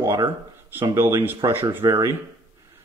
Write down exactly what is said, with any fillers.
water. Some buildings' pressures vary.